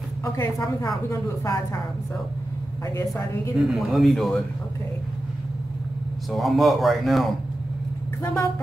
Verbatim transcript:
Okay, so I'm gonna count. We're gonna do it five times. So I guess I didn't get it. Mm-hmm. Let me do it. Okay. So I'm up right now. Cause I'm up.